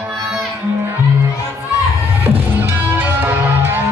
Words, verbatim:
(no speech)